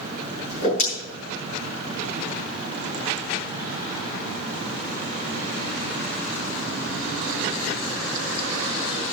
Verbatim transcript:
(no speech)